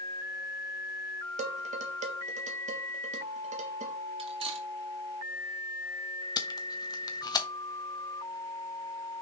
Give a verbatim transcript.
(no speech)